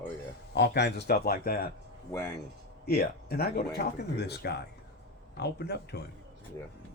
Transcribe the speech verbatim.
Oh, yeah. All kinds of stuff like that. Wang. Yeah. And I go to Wang talking computers. to this guy. I opened up to him. Yeah.